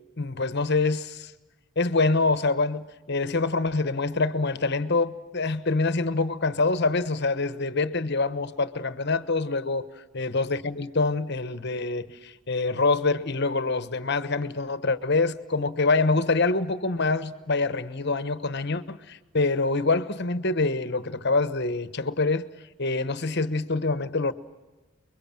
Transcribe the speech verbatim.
mm, pues no sé, es, es bueno, o sea, bueno, eh, de cierta forma se demuestra como el talento eh, termina siendo un poco cansado, ¿sabes? O sea, desde Vettel llevamos cuatro campeonatos, luego eh, dos de Hamilton, el de eh, Rosberg y luego los demás de Hamilton otra vez, como que vaya, me gustaría algo un poco más, vaya, reñido año con año, pero igual justamente de lo que tocabas de Checo Pérez, eh, no sé si has visto últimamente los